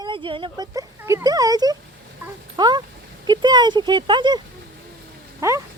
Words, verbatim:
ਜੋ ਨਾ ਪੁੱਤ ਕਿੱਥੇ ਆਏ ਜੀ ਹਾਂ ਕਿੱਥੇ ਆਏ ਸੀ ਖੇਤਾਂ 'ਚ ਹੈ